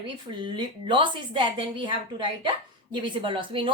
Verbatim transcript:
If loss is there, then we have to write a divisible loss. We know